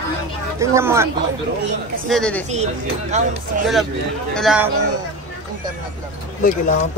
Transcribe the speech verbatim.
Tingnan mo nga. Kasi si council, kailangan kong internet lang. Boy, kailangan